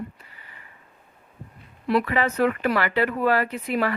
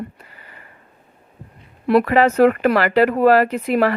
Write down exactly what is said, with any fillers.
मुखड़ा सुर्ख टमाटर हुआ। किसी